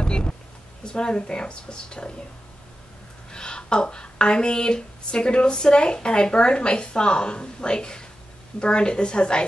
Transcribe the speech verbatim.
There's one other thing I was supposed to tell you. Oh, I made snickerdoodles today and I burned my thumb. Like, burned it. This has ice